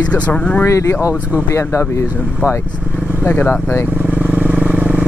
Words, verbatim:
He's got some really old school B M Ws and bikes. Look at that thing.